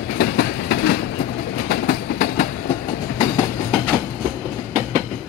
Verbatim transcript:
(no speech)